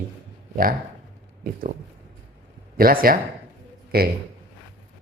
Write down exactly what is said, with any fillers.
ya, gitu. Jelas ya? Oke.